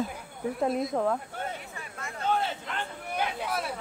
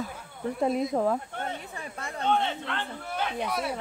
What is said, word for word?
Esto está liso, ¿va? Está liso de pato. Y así